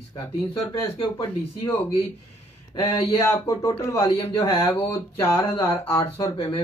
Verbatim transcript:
इसका तीन सौ रुपया इसके ऊपर डीसी होगी। ये आपको टोटल वॉल्यूम जो है वो चार हजार आठ सौ रुपए में